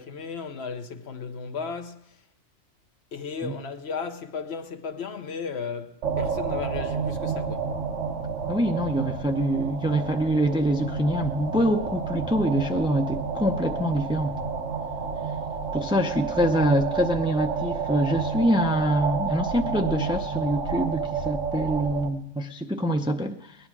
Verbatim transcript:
Crimée, on a laissé prendre le Donbass. Et on a dit, ah, c'est pas bien, c'est pas bien, mais euh, personne n'avait réagi plus que ça, quoi. Ah oui, non, il aurait fallu, il aurait fallu aider les Ukrainiens beaucoup plus tôt et les choses auraient été complètement différentes. Pour ça, je suis très, euh, très admiratif. Je suis un, un ancien pilote de chasse sur YouTube qui s'appelle, euh, je sais plus comment il s'appelle,